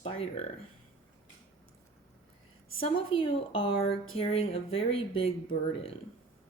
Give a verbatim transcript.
spider. Some of you are carrying a very big burden.